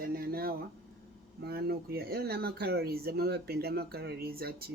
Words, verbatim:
nanawa mwana okuya era n'amacalories amwe bapenda amacalories ati